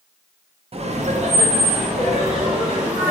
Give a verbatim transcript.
(no speech)